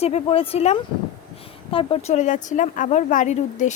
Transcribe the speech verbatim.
চেপে পড়েছিলাম, তারপর চলে যাচ্ছিলাম আবার বাড়ির উদ্দেশ্যে।